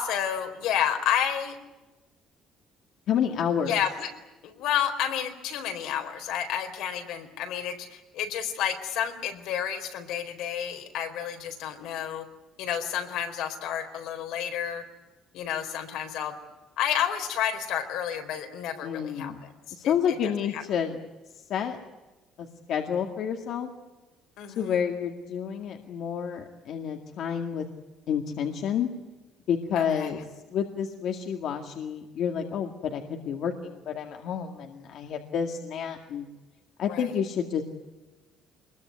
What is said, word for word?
So, yeah, I How many yeah, hours? w well, I mean, too many hours. I I can't even I mean, it it just, like, some it varies from day to day. I really just don't know. You know, sometimes I'll start a little later, you know, sometimes I'll I always try to start earlier, but it never really Mm. It happens. It sounds like it you doesn't need happen. to set a schedule for yourself to where Mhm. you're doing it more in a time with intention, Okay. because with this wishy-washy, you're like, "Oh, but I could be working, but I'm at home and I have this and that," and I think you Right. should just